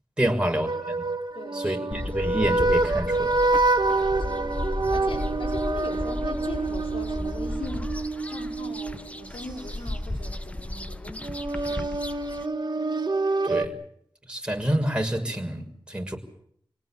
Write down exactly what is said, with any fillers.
电话聊天，所以一对，眼就可以一眼就可以看出来。而且而且他们有时候会借口说什么微信账号什么登录不上或者怎么样的问题。对，反正还是挺挺主